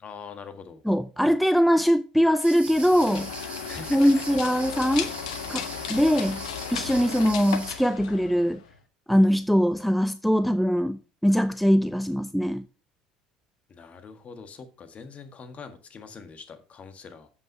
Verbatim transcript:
ああ、なるほど。そう、ある程度まあ出費はするけど、カウンセラーさんかで一緒にその付き合ってくれるあの人を探すと多分めちゃくちゃいい気がしますね。なるほど。そっか。全然考えもつきませんでした。カウンセラー。